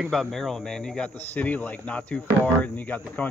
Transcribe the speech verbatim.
Think about Maryland, man. You got the city like not too far, and you got the country.